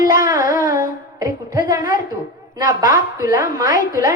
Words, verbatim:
अरे कुठं जाणार तू? ना बाप तुला, माय तुला,